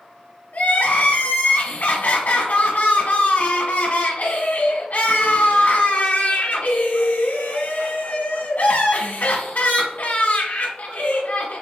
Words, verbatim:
(no speech)